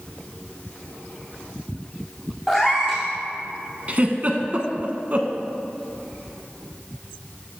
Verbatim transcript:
(no speech)